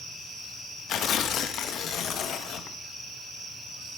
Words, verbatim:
(no speech)